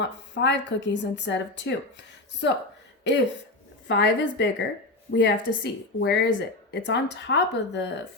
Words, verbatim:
want five cookies instead of two. So if five is bigger, we have to see, where is it? It's on top of the